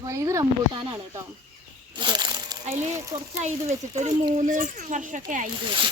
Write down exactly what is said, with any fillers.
അതുപോലെ ഇത് റംബൂട്ടാനാണ് കേട്ടോ. ഇത് അതിൽ കുറച്ചായി ഇത് വെച്ചിട്ട്, ഒരു മൂന്ന് വർഷമൊക്കെ ആയി ഇത് വെച്ചിട്ട്.